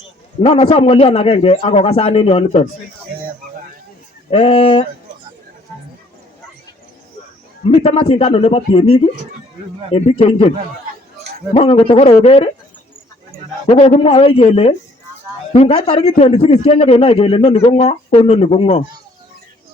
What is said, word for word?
No no som ngolion agenge ako kasanin yon niton. Eh mita matindano nebo tienik en biik che ingen. Mongen kotokoroger kogo kimwae kele tun kait tarikit twenty-six Kenya kenai kele noni ko ngo ko noni ko ngo.